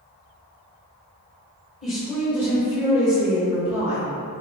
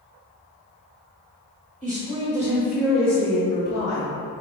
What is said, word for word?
He screamed at him furiously in reply.